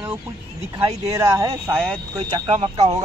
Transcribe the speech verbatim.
कुछ दिखाई दे रहा है, शायद कोई चक्का मक्का होगा।